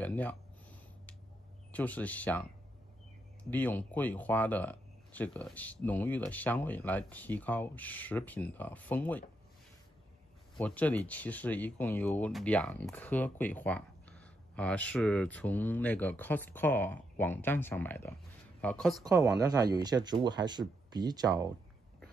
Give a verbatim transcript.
原料，就是想利用桂花的这个浓郁的香味来提高食品的风味。我这里其实一共有两颗桂花，啊，是从那个 Costco 网站上买的。啊 ，Costco 网站上有一些植物还是比较